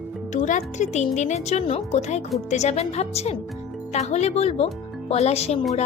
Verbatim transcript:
দুরাত্রি তিন দিনের জন্য কোথায় ঘুরতে যাবেন ভাবছেন? তাহলে বলবো পলাশে মোড়া